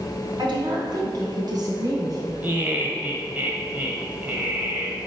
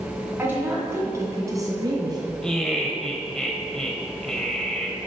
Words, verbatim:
I do not think it could disagree with you.